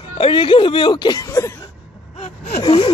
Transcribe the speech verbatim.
Are you gonna be okay?